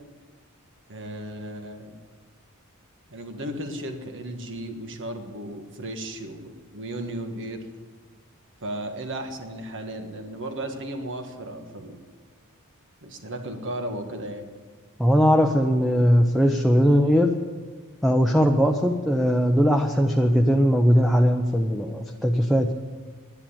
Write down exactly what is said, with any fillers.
آه يعني قدامي كذا شركة، ال جي وشارب وفريش ويونيون اير. فايه الاحسن يعني حاليا؟ لان برضه عايز حاجة موفرة في استهلاك الكهرباء وكده يعني. هو انا اعرف ان فريش ويونيون اير آه، وشارب اقصد، آه، دول احسن شركتين موجودين حاليا في ال- في التكييفات.